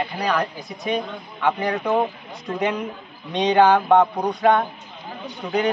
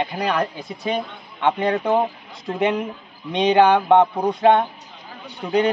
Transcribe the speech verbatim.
এখানে এসেছে আপনারা তো স্টুডেন্ট মেয়েরা বা পুরুষরা স্টুডেন্ট